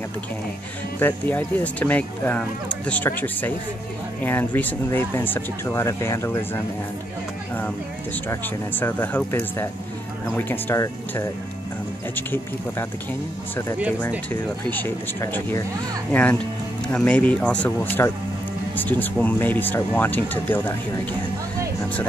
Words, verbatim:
of the canyon. But the idea is to make um, the structure safe, and recently they've been subject to a lot of vandalism and um, destruction, and so the hope is that um, we can start to um, educate people about the canyon so that they learn to appreciate the structure here, and uh, maybe also we'll start, students will maybe start wanting to build out here again. Um, so